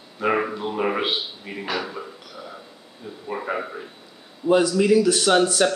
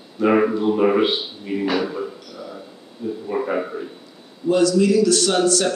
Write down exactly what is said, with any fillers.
Ner- a little nervous meeting them, but uh, it worked out great. Was meeting the son separate